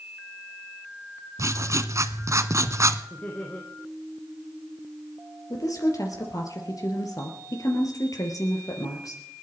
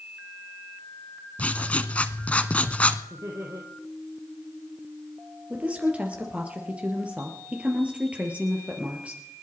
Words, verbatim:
With this grotesque apostrophe to himself, he commenced retracing the footmarks.